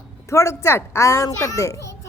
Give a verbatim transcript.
થોડુંક ચાટ આમ કરી દે.